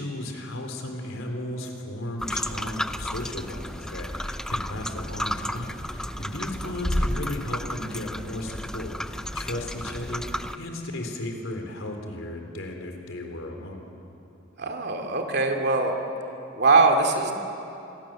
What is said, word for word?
shows how some animals form social bonds that can last a long time. And these bonds can really help them get more support, trust each other, and stay safer and healthier than if they were alone. Oh, okay. Well, wow, this is